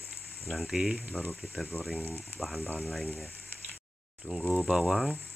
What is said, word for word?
Nanti baru kita goreng bahan-bahan lainnya. Tunggu bawang